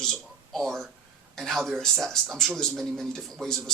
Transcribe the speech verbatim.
are and how they're assessed. I'm sure there's many, many different ways of